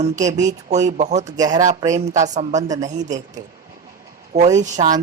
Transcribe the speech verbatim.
उनके बीच कोई बहुत गहरा प्रेम का संबंध नहीं देखते। कोई शांति